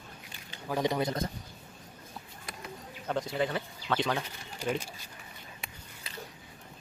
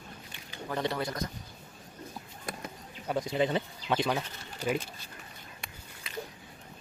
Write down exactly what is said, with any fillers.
और डाल देता हूँ हल्का सा। अब बस इसमें गाइस हमें माचिस मारना रेडी।